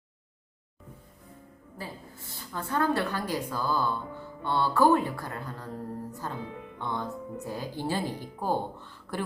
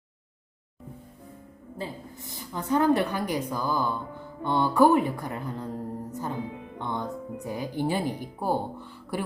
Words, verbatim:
네, 어, 사람들 관계에서 어, 거울 역할을 하는 사람, 어, 이제 인연이 있고, 그리고